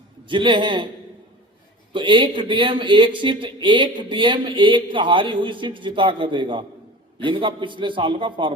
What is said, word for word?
जिले हैं तो एक डीएम एक सीट, एक डीएम एक हारी हुई सीट जिता कर देगा। इनका पिछले साल का फॉर्म